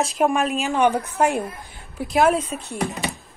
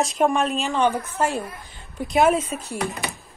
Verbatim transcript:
Acho que é uma linha nova que saiu. Porque olha isso aqui.